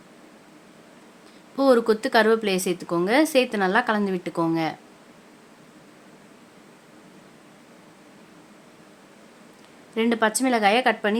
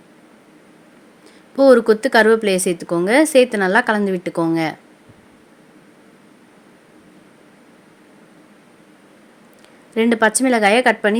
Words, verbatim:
இப்போ ஒரு கொத்து கருவேப்பிலையை சேர்த்துக்கோங்க. சேர்த்து நல்லா கலந்து விட்டுக்கோங்க. ரெண்டு பச்சை மிளகாயை கட் பண்ணி